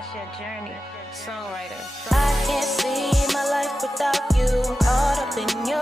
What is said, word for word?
Journey, songwriter. I can't see my life without you. Caught up in your